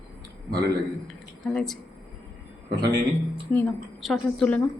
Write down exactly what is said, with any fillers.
ভালো লাগে, ভালো লাগছে। শশা নিয়ে নি, নিয়ে নাও, শশা তুলে নাও।